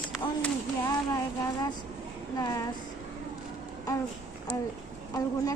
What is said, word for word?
on hi ha a vegades les, el, el, algunes